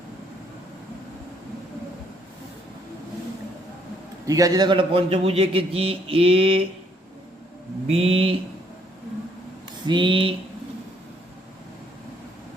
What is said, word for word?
ঠিক আছে, দেখো একটা পঞ্চভুজ এঁকেছি, এ বি সি